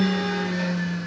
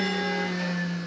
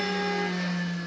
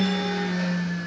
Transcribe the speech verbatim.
(no speech)